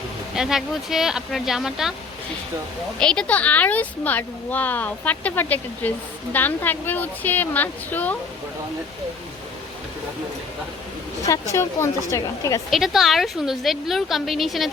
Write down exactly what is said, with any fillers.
এটা থাকবে হচ্ছে আপনার জামাটা, এইটা তো আরো স্মার্ট, ওয়াও ফাটতে ফাটতে একটা ড্রেস। দাম থাকবে হচ্ছে মাত্র সাতশো পঞ্চাশ টাকা। ঠিক আছে, এটা তো আরো সুন্দর, জেড ব্লুর কম্বিনেশনে